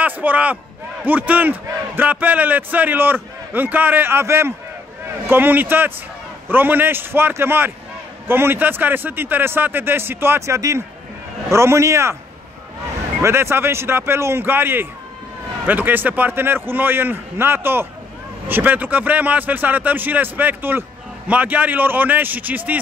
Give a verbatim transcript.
diaspora, purtând drapelele țărilor în care avem comunități românești foarte mari, comunități care sunt interesate de situația din România. Vedeți, avem și drapelul Ungariei, pentru că este partener cu noi în NATO și pentru că vrem astfel să arătăm și respectul maghiarilor onești și cinstiți